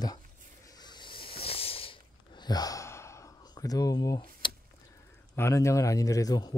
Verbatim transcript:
야, 그래도 뭐 많은 양은 아니더라도